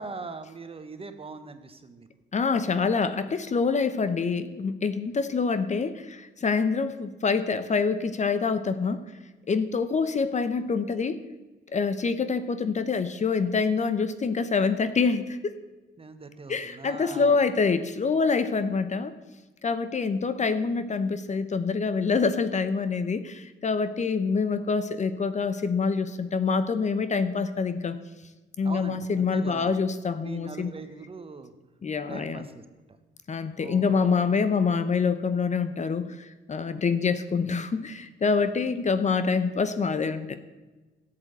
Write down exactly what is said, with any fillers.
మీరు ఇదే బావుందనిపిస్తుంది మీకు. ఆ! చాలా. అంటే స్లో లైఫ్ అండి. హ్మ్. ఎంత స్లో అంటే సాయంత్రం ఫైవ్ త 5కి చాయ్ తాగుతామా, ఎంతో సేపయినట్టు ఉంటది. ఆహ్, చీకటయిపోతుంటది. అయ్యో! ఎంతయిందో అని చూస్తే ఇంకా సెవెన్ థర్టీ అయితది. సెవెన్ థర్టీ అవుతుందా? అంత స్లో అయితది. స్లో లైఫ్ అనమాట. కాబట్టి ఎంతో టైం ఉన్నట్టు అనిపిస్తది. తొందరగా వెళ్ళదసలు టైం అనేది. కాబట్టి మేము ఎక్కువ సి ఎక్కువగా సినిమాలు చూస్తుంటాం. మాతో మేమే టైమ్ పాస్ కదా! ఇంకా. ఇంగ మా అవునండి. అంతే సినిమాలు బాగా గదండీ. మీ చూస్తాము. సిన్ నలుగురు, ఐదుగురు యాహ్! Time yeah! పాస్ చేసుకుంటారు. అంతే. ఇంక మా ఓకే. మామయ్య, మా మామయ్య లోకంలోనే ఉంటారు. ఆహ్, డ్రింక్ చేసుకుంటూ. కాబట్టి ఇంక మా టైమ్ పాస్ మాదే ఉంటది.